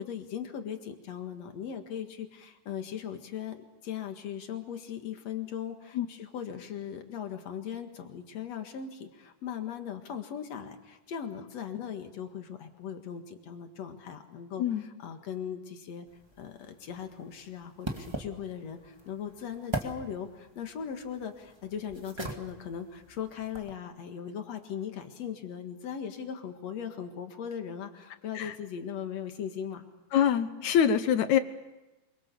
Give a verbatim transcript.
觉得已经特别紧张了呢，你也可以去，呃，洗手圈间啊，去深呼吸一分钟，嗯。去或者是绕着房间走一圈，让身体慢慢地放松下来。这样呢，自然地也就会说，哎，不会有这种紧张的状态啊，能够，嗯。呃，跟这些，呃，其他的同事啊，或者是聚会的人能够自然地交流。那说着说着，呃，就像你刚才说的，可能说开了呀，哎，有一个话题你感兴趣的，你自然也是一个很活跃、很活泼的人啊，不要对自己那么没有信心嘛。啊，是的是的，哎